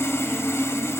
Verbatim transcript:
(no speech)